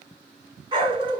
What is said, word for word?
(no speech)